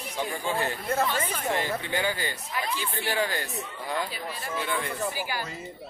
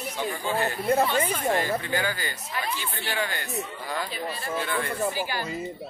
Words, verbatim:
Só pra correr. Primeira vez, não? Primeira vez. Aqui, primeira vez. Aham. Primeira vez. Obrigada.